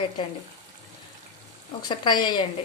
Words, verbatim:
పెట్టండి, ఒకసారి ట్రై చేయండి.